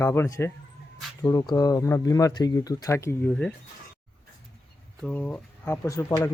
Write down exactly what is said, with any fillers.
આ પણ છે થોડુંક હમણાં બીમાર થઈ ગયું હતું, થાકી ગયું છે. તો આ પશુપાલક